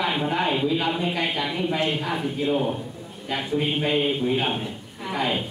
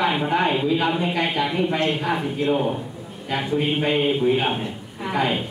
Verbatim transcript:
บ้านก็ได้บุรีรัมย์ใกล้ๆจากนี่ไปห้าสิบกิโลจากสุรินทร์ไปบุรีรัมย์เนี่ยใกล้